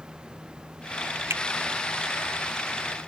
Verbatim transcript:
(no speech)